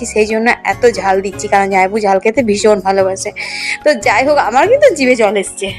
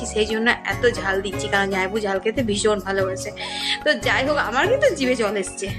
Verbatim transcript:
সেই জন্য এত ঝাল দিচ্ছি, কারণ জামাইবাবু ঝাল খেতে ভীষণ ভালোবাসে। তো যাই হোক, আমার কিন্তু জিভে জল এসছে।